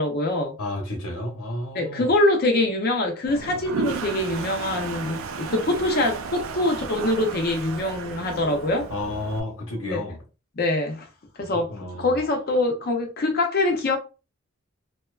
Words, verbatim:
더라고요. 아 진짜요? 네. 아. 그걸로 되게 유명한 그 사진으로 되게 유명한 그 포토샵 포토존으로 되게 유명하더라고요. 아 네. 그쪽이요? 네. 그래서 그렇구나. 거기서 또 거기 그 카페는 기억